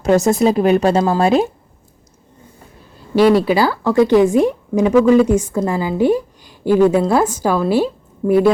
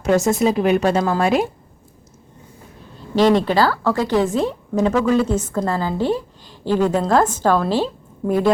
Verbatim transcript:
ప్రాసెస్లోకి వెళ్ళిపోదామా మరి. నేను ఇక్కడ ఒక కేజీ మినపగుళ్ళు తీసుకున్నానండి. ఈ విధంగా స్టవ్ని మీడియం